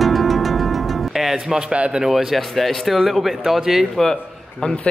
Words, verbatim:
Yeah, it's much better than it was yesterday. It's still a little bit dodgy, but I'm thinking